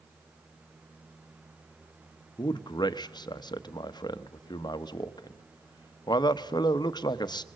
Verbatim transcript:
Good gracious, I said to my friend with whom I was walking. Why, that fellow looks like a